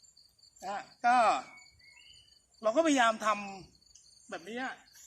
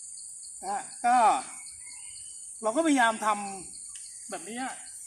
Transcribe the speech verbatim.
นะก็เราก็พยายามทำแบบนี้